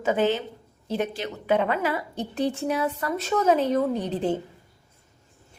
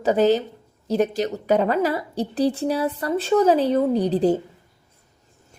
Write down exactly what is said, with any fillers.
ಇದಕ್ಕೆ ಉತ್ತರವನ್ನು ಇತ್ತೀಚಿನ ಸಂಶೋಧನೆಯು ನೀಡಿದೆ.